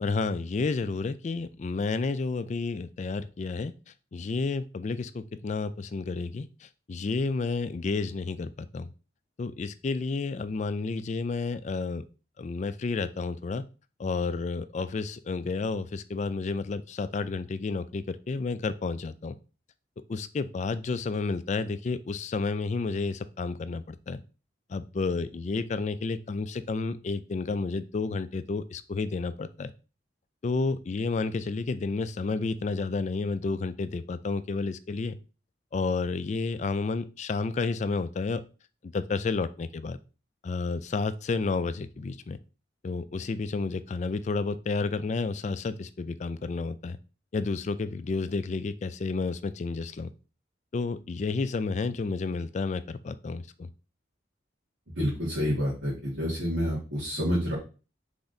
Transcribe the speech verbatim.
पर हाँ, ये ज़रूर है कि मैंने जो अभी तैयार किया है, ये पब्लिक इसको कितना पसंद करेगी, ये मैं गेज नहीं कर पाता हूँ। तो इसके लिए अब मान लीजिए मैं अ, मैं फ्री रहता हूँ थोड़ा और ऑफ़िस अ, गया, ऑफ़िस के बाद मुझे मतलब सात आठ घंटे की नौकरी करके मैं घर पहुँच जाता हूँ। तो उसके बाद जो समय मिलता है, देखिए उस समय में ही मुझे ये सब काम करना पड़ता है। अब ये करने के लिए कम से कम एक दिन का मुझे दो घंटे तो इसको ही देना पड़ता है। तो ये मान के चलिए कि दिन में समय भी इतना ज़्यादा नहीं है, मैं दो घंटे दे पाता हूँ केवल इसके लिए और ये अमूमन शाम का ही समय होता है दफ्तर से लौटने के बाद अ, सात से नौ बजे के बीच में। तो उसी बीच में मुझे खाना भी थोड़ा बहुत तैयार करना है और साथ-साथ इस पे भी काम करना होता है या दूसरों के वीडियोज़ देख लिए कि कैसे मैं उसमें चेंजेस लाऊँ। तो यही समय है जो मुझे मिलता है, मैं कर पाता हूँ इसको। बिल्कुल सही बात है कि जैसे मैं आपको समझ रहा